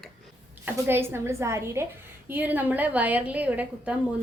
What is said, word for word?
അപ്പോൾ ഗൈസ് നമ്മൾ സാരിയുടെ ഈ ഒരു നമ്മളെ വയറിൽ ഇവിടെ കുത്താൻ പോകുന്ന